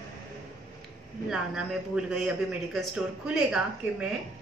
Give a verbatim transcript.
लाना मैं भूल गई, अभी मेडिकल स्टोर खुलेगा कि मैं